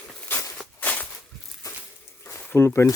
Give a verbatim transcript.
full pen